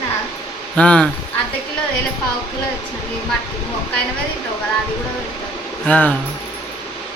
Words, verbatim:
అర్ధ కిలో పావు కిలో వచ్చింది మట్టి మొక్క అయినవే తింటావు కదా, అది కూడా పెడతావు.